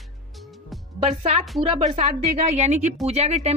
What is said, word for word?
बरसात पूरा बरसात देगा, यानी कि पूजा के टाइम